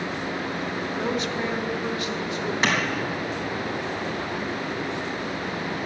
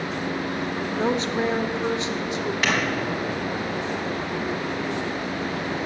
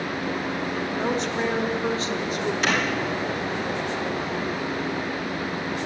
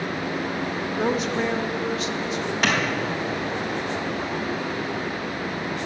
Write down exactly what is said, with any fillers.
Those rare persons